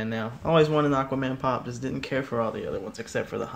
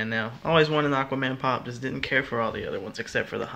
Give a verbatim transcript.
And now, always wanted an Aquaman pop, just didn't care for all the other ones except for the